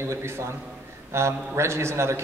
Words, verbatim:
would be fun. Um, Reggie is another